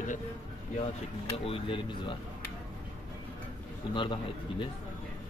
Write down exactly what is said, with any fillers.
Böyle yağ şeklinde oillerimiz var. Bunlar daha etkili.